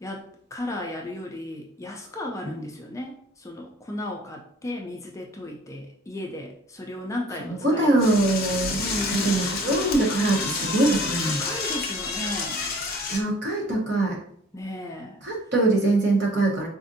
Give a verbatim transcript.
やからやるより安く上がるんですよね。その粉を買って水で溶いて家でそれを何回も使そうだよ。でも、うん、でもヨーロッパでカラーってすごい高いですよね。高い高い。ねえ。カットより全然高いから。